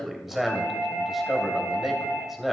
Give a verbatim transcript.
examined it and discovered on the nape of its neck